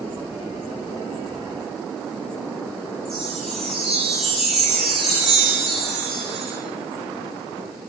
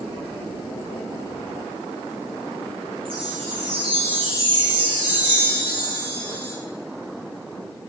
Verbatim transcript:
(no speech)